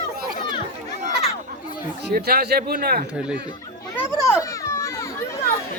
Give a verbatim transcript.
Sita saya punya.